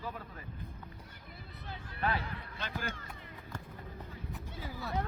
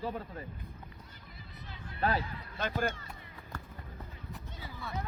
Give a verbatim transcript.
Добре туди. Дай, дай вперед.